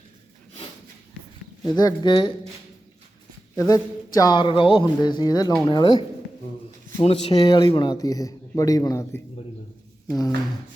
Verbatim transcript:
ਇਹਦੇ ਅੱਗੇ ਇਹਦੇ ਚਾਰ ਰੋਹ ਹੁੰਦੇ ਸੀ ਇਹਦੇ ਲਾਉਣੇ ਵਾਲੇ, ਹੁਣ ਛੇ ਵਾਲੀ ਬਣਾਤੀ, ਇਹ ਬੜੀ ਬਣਾਤੀ। ਹਾਂ